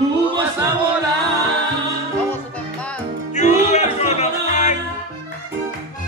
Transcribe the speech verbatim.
Tú vas a volar.